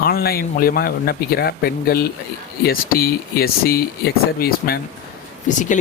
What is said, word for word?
online மூலமாக விண்ணப்பிக்கிற பெண்கள், ST, SC, X serviceman, physically